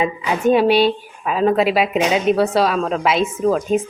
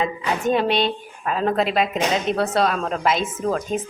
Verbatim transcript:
आज आम पालन करवा क्रीड़ा दिवस आमर बाईस रु अठाईस